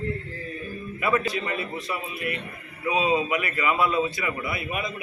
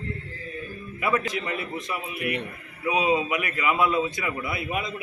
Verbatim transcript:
కాబట్టి మళ్ళీ భూస్వాముల్ని నువ్వు మళ్ళీ గ్రామాల్లో వచ్చినా కూడా ఇవాళ కూడా